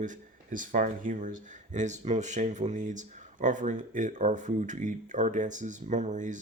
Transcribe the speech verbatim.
with his fine humors and his most shameful needs, offering it our food to eat, our dances, mummeries,